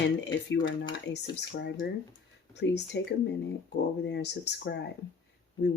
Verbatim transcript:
And if you are not a subscriber, please take a minute, go over there and subscribe. We